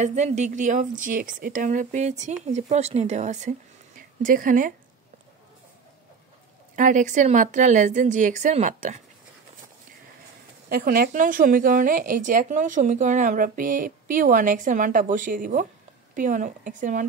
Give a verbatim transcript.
less than degree of gx এটা আমরা পেয়েছি এই যে প্রশ্নে দেওয়া আছে যেখানে rx এর মাত্রা less than gx এর মাত্রা এখন এক নং সমীকরণে এই যে এক নং সমীকরণে আমরা p p one x এর মানটা বসিয়ে দিব p one x এর মান